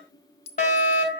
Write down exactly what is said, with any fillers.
(no speech)